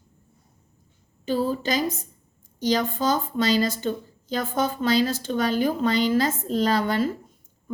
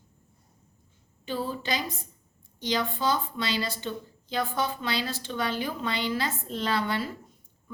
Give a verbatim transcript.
two times f of minus two. F of minus two value minus eleven